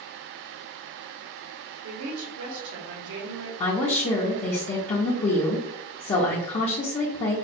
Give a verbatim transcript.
We reached West Hill on January I was sure they stepped on the wheel, so I cautiously played